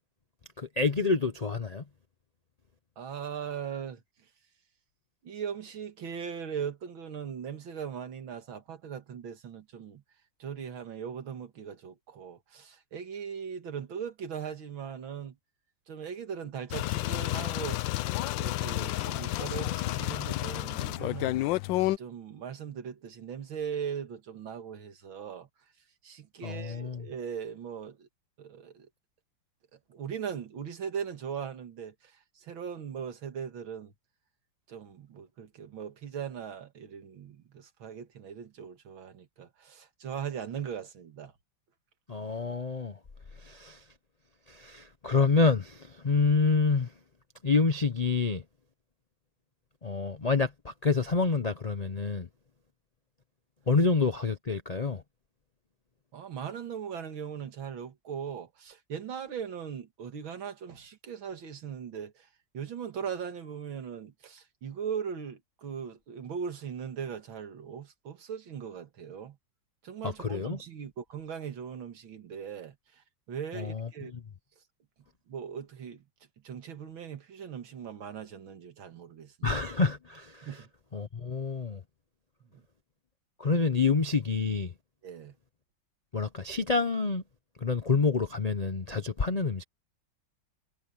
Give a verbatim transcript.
그 애기들도 좋아하나요? 아, 이 음식 계열의 어떤 거는 냄새가 많이 나서 아파트 같은 데서는 좀 조리하면 요거도 먹기가 좋고, 애기들은 뜨겁기도 하지만은 좀 애기들은 달짝지근하고 और क्या न्यू 촌 좀 말씀드렸듯이 냄새도 좀 나고 해서 쉽게 어, 예, 뭐 어, 우리는 우리 세대는 좋아하는데 새로운 뭐 세대들은 좀 뭐 그렇게 뭐 피자나 이런 그 스파게티나 이런 쪽을 좋아하니까 좋아하지 않는 것 같습니다. 어. 그러면, 음, 이 음식이, 어, 만약 밖에서 사 먹는다 그러면은 어느 정도 가격대일까요? 아, 만원 넘어가는 경우는 잘 없고 옛날에는 어디 가나 좀 쉽게 살 수 있었는데 요즘은 돌아다니 보면은 이거를 그 먹을 수 있는 데가 잘 없, 없어진 것 같아요. 정말 아, 좋은 그래요? 음식이고 건강에 좋은 음식인데 왜 어, 이렇게 뭐 어떻게 정체불명의 퓨전 음식만 많아졌는지 잘 모르겠습니다. 어. 그러면 이 음식이, 예. 뭐랄까, 시장 그런 골목으로 가면은 자주 파는 음식.